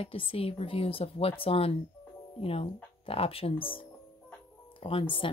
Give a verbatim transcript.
I like to see reviews of what's on, you know, the options on Scent.